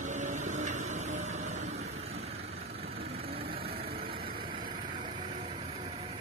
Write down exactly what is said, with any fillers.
(no speech)